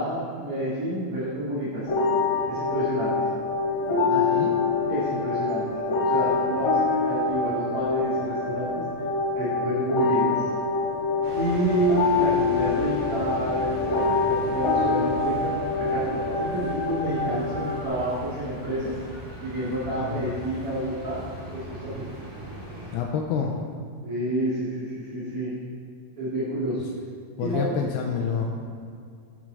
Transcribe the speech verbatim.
Medellín, lugares muy bonitas. Es impresionante. ¿Ah, sí? Es impresionante. O sea, uno va a sentirse allí, va a los bares y restaurantes, hay lugares muy lindos. Y la comida es rica, la comida acá, los mexicanos en trabajos en empresas, viviendo en la Medellín, en Bogotá, pues eso es rico. ¿A poco? Sí, sí, sí, sí, sí, sí. Es bien curioso. Y Podría la, pensármelo.